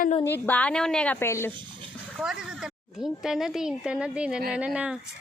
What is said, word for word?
నువ్వు నీకు బాగానే ఉన్నాయి కదా పేర్లు దీంతోనే దీంతోనే దీననా